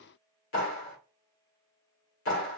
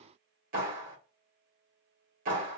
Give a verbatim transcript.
(no speech)